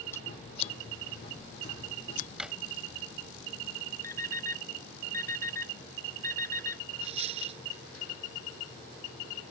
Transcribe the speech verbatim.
(no speech)